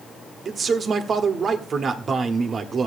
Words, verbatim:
It serves my father right for not buying me my gloves.